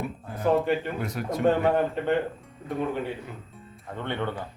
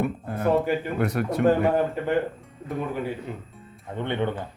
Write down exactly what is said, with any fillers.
സോക്കറ്റും ഇതും കൊടുക്കേണ്ടി വരും. അതുള്ളിൽ കൊടുക്കാം.